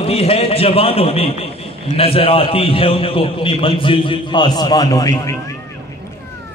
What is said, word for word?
भी है जवानों में, नजर आती है उनको अपनी मंजिल आसमानों में।